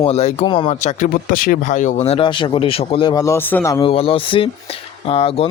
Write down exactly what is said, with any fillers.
ওয়ালাইকুম আমার চাকরি প্রত্যাশী ভাই ও বোনেরা, আশা করি সকলে ভালো আছেন, আমিও ভালো আছি। গণ